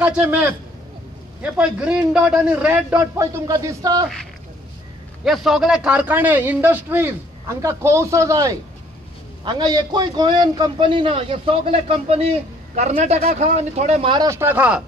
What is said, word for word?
map हे पळय green dot आणि red dot पळय तुमकां दिसता हे सगळे कारखाने इंडस्ट्रीज हांकां कोळसो जाय हांगा एकूय गोंयान कंपनी ना हे सगळे कंपनी कर्नाटका खा आणि थोडे महाराष्ट्रा खा